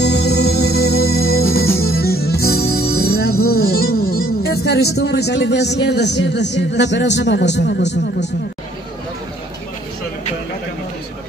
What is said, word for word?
Ευχαριστούμε, καλή διασκέδαση. Να περάσουμε όμορφα.